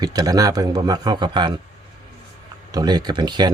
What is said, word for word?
พิจารณาเบิ่งบ่มักเฮาก็ผ่านตัวเลขก็เป็นแค่